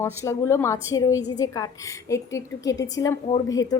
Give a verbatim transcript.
মশলাগুলো মাছের ওই যে যে কাট একটু একটু কেটেছিলাম ওর ভেতর